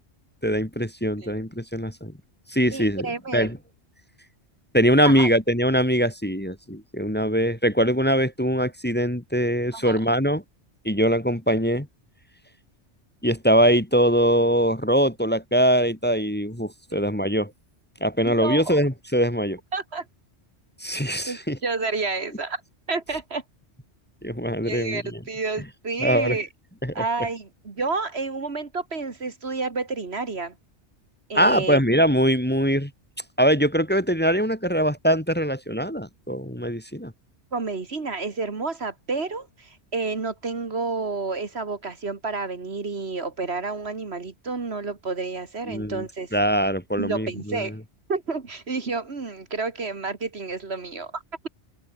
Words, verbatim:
Te da impresión, te da Sí. impresión la sangre. Sí, Y sí, sí. créeme, Ten- Tenía una ajá, amiga, tenía una amiga así, así, que una vez, recuerdo que una vez tuvo un accidente su ajá, hermano y yo la acompañé y estaba ahí todo roto, la cara y tal, y uf, se desmayó. Apenas lo vio, se, no, des- se desmayó. Sí, sí, yo sería esa. Dios, Qué madre mía. divertido, Ahora, sí. Ay, yo en un momento pensé estudiar veterinaria. ah, pues Eh, mira, muy, muy... A ver, yo creo que veterinaria es una carrera bastante relacionada con medicina. con medicina, es hermosa, pero eh, no tengo esa vocación para venir y operar a un animalito, no lo podría hacer, Mm, entonces claro, por lo lo mismo. pensé. ¿Eh? Y dije, "Mm, creo que marketing es lo mío".